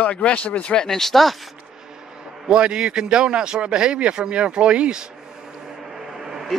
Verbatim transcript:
Aggressive and threatening staff. Why do you condone that sort of behaviour from your employees?